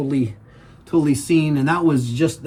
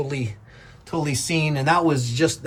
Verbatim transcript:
totally, totally seen. And that was just